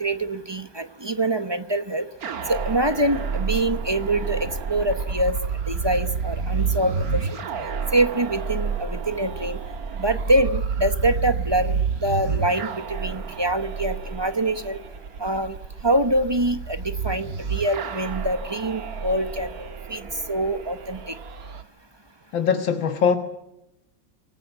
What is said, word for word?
creativity, and even a mental health. So imagine being able to explore a fears, desires, or unsolved questions safely within within a dream. But then, does that uh, blur the line between reality and imagination? Um, how do we uh, define real when the dream world can feel so authentic? And that's a profound